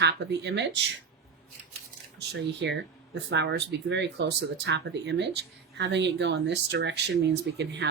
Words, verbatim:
top of the image. I'll show you here. The flowers will be very close to the top of the image. Having it go in this direction means we can have